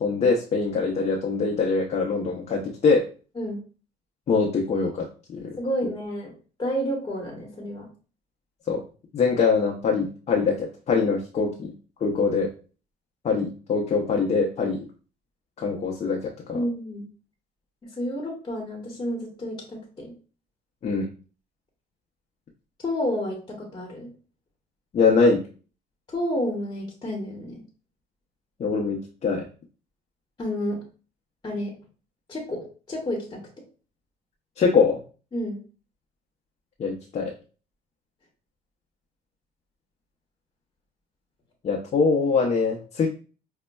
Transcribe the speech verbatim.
飛んで、スペインからイタリア飛んで、イタリアからロンドン帰ってきて、うん。戻ってこようかっていう。すごいね。大旅行だね、それは。そう。前回はな、パリ、パリだけやった。パリの飛行機、空港で、パリ、東京、パリで、パリ観光するだけやったから。うん。そう、ヨーロッパはね、私もずっと行きたくて。うん。東欧は行ったことある？いや、ない。東欧もね、行きたいんだよね。いや、俺も行きたい。あの、あれ、チェコ、チェコ行きたくて。チェコ？うん。いや、行きたい。いや、東欧はね、つい、